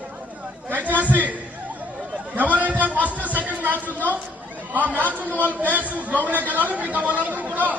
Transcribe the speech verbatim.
దయచేసి ఎవరైతే first second match ఉందో ఆ మ్యాచ్ ఉన్న వాళ్ళు ప్లేయర్స్ గ్రౌండ్ లోకి వెళ్ళాలి. మిగతా వాళ్ళందరూ కూడా